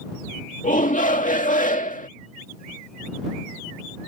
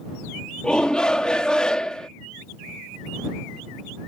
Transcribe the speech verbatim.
Un, dos, tres,